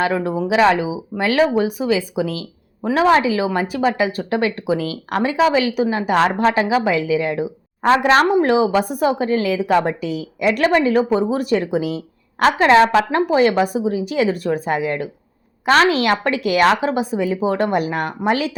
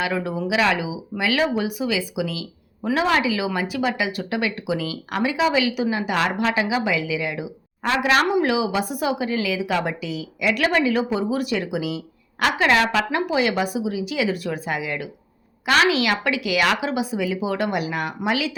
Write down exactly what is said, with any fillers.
రెండు ఉంగరాలు, మెల్లో గొలుసు వేసుకుని ఉన్న వాటిల్లో మంచి బట్టలు చుట్టబెట్టుకుని అమెరికా వెళ్తున్నంత ఆర్భాటంగా బయలుదేరాడు. ఆ గ్రామంలో బస్సు సౌకర్యం లేదు కాబట్టి ఎడ్లబండిలో పొరుగురు చేరుకుని అక్కడ పట్నం పోయే బస్సు గురించి ఎదురు చూడసాగాడు. కానీ అప్పటికే ఆఖరు బస్సు వెళ్ళిపోవడం వలన మళ్ళీ